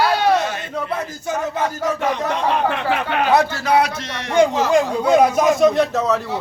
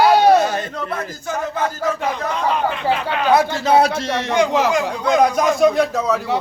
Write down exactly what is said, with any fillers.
Nobody said nobody don't go. Anti Nati, where was that Soviet Dawali?